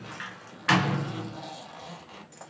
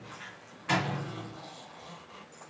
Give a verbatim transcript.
(no speech)